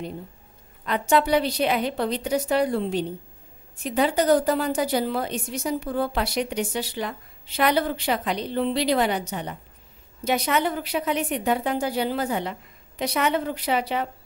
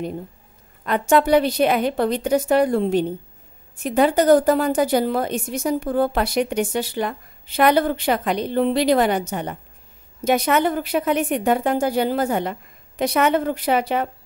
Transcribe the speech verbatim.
आजचा आपला विषय आहे पवित्र स्थळ लुंबिनी। सिद्धार्थ गौतमांचा जन्म इसवी सन पूर्व पाचशे त्रेसष्टला शालवृक्षाखाली लुंबिनी वनात झाला। ज्या शालवृक्षाखाली सिद्धार्थांचा जन्म झाला त्या शालवृक्षाच्या